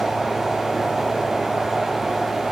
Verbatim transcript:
(no speech)